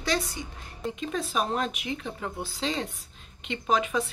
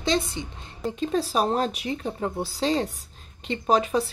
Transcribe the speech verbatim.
tecido. E aqui, pessoal, uma dica para vocês que pode facilitar